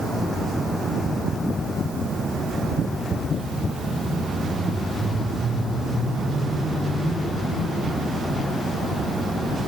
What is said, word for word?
(no speech)